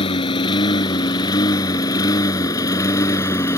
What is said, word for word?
(no speech)